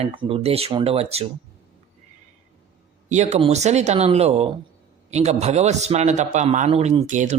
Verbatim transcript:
అనుకునే ఉద్దేశం ఉండవచ్చు. ఈ యొక్క ముసలితనంలో ఇంకా భగవత్ స్మరణ తప్ప మానవుడు ఇంకేది